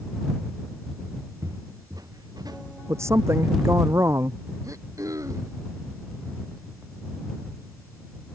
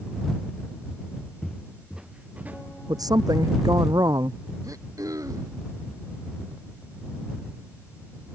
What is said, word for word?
with something gone wrong.